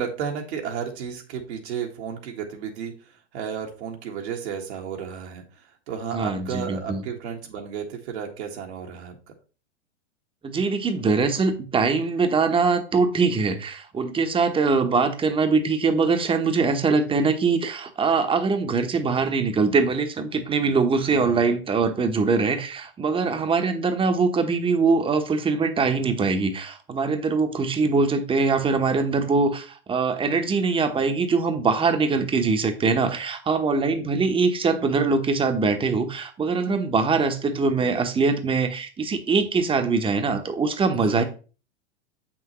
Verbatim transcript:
लगता है ना कि हर चीज़ के पीछे फ़ोन की गतिविधि है और फ़ोन की वजह से ऐसा हो रहा है। तो हाँ, हाँ आपका जी, बिल्कुल। आपके फ्रेंड्स बन गए थे, फिर कैसा अनुभव रहा आपका? जी, देखिए दरअसल टाइम बिताना तो ठीक है, उनके साथ अ, बात करना भी ठीक है मगर शायद मुझे ऐसा लगता है ना कि अ, अगर हम घर से बाहर नहीं निकलते, भले से हम कितने भी लोगों से ऑनलाइन तौर पे जुड़े रहें, मगर हमारे अंदर ना वो कभी भी वो अ, फुलफिलमेंट आ ही नहीं पाएगी। हमारे अंदर वो खुशी बोल सकते हैं या फिर हमारे अंदर वो अ, एनर्जी नहीं आ पाएगी जो हम बाहर निकल के जी सकते हैं ना। हम ऑनलाइन भले एक साथ पंद्रह लोग के साथ बैठे हो, मगर अगर हम बाहर अस्तित्व में, असलियत में किसी एक के साथ भी जाएँ ना, तो उसका मज़ा